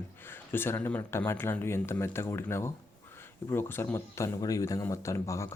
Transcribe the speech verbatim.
చూసారంటే మనకు టమాటాలు అనేవి ఎంత మెత్తగా ఉడికినావో. ఇప్పుడు ఒకసారి మొత్తాన్ని కూడా ఈ విధంగా మొత్తాన్ని బాగా